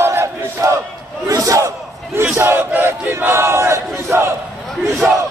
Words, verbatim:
On est plus chaud, plus chaud, plus chaud que le climat, on est plus chaud, plus chaud.